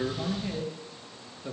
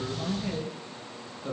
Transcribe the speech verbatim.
Go on ahead.